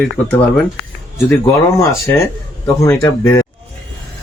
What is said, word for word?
করতে পারবেন। যদি গরম আসে তখন এটা